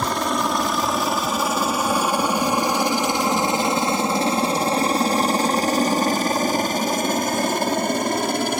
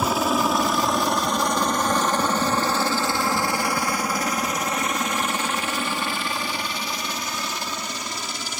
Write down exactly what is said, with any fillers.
(no speech)